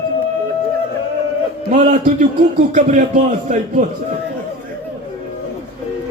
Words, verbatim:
Malah tunjuk kuku ke beri apa, saya pun.